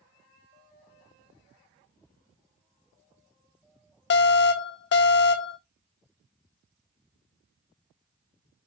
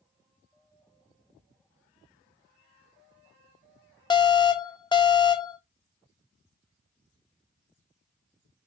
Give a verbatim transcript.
(no speech)